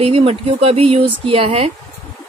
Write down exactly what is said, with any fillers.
हुई मटकियों का भी यूज किया है।